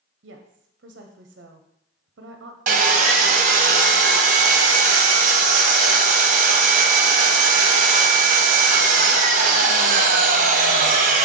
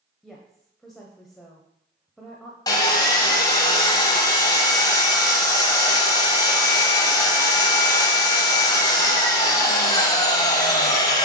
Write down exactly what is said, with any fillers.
Yes, precisely so. But I uh,